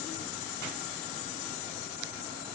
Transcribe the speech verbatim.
(no speech)